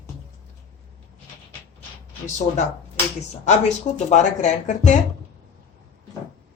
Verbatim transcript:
ये सोडा एक हिस्सा। अब इसको दोबारा ग्राइंड करते हैं।